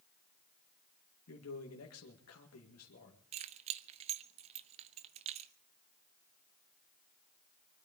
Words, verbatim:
You're doing an excellent copy, Miss Lauren.